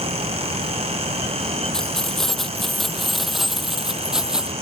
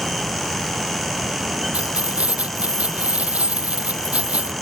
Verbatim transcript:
(no speech)